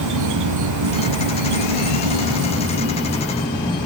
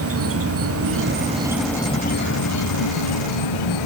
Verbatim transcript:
(no speech)